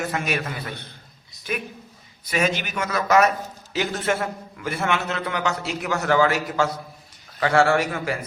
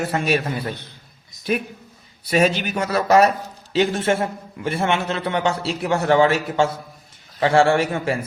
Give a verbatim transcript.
संगे हमेशा ही, ठीक। सहजीवी का मतलब क्या है, एक दूसरे से, जैसा मान के चलो तुम्हारे पास एक के पास रबड़, एक के पास कटहर और एक में पेंसिल,